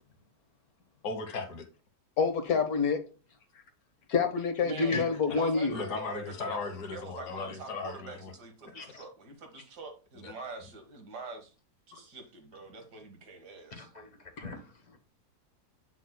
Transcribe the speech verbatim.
Over Kaepernick. Over Kaepernick. Kaepernick ain't do nothing but one year. Look, I'm not even starting arguing this one. I'm not even starting arguing this one. Until he flipped his truck. When he flipped his truck, his yeah. mind shifted. His mind just shifted, bro. That's when he became ass.